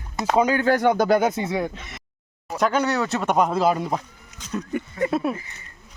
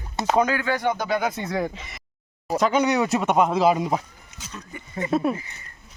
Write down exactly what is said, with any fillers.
Contribution of the brothers is where second we will chip the pa adu aadundu pa